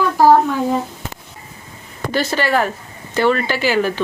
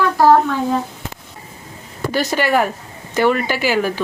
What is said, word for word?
आता माझ्या दुसरे घाल ते उलट केलं तू